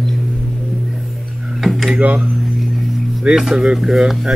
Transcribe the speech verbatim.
Még a résztvevők